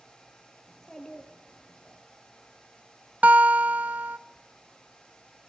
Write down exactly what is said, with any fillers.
Aduh.